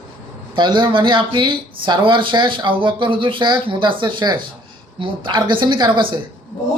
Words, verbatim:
তাহলে মানে আপনি সারোয়ার শেষ, আবু বকর হুজুর শেষ, মুদাসসির শেষ, আর গেছেন নি কারো কাছে?